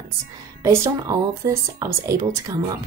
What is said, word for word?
Based on all of this, I was able to come up